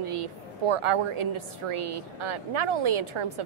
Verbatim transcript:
for our industry, uh, not only in terms of